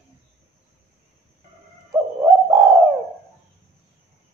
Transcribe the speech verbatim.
(no speech)